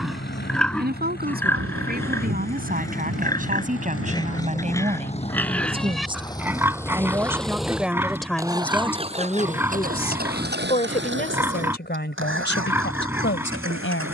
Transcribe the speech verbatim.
And if all goes well, Freight will be on the sidetrack at Chassis Junction on Monday morning, when it's used. And Moore should knock the ground at a time when he's wanted for immediate use. Or if it be necessary to grind more, it should be kept closed from the air.